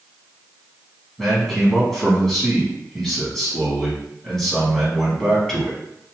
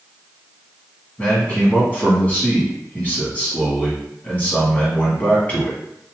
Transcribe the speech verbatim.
"Men came up from the sea," he said slowly, "and some men went back to it.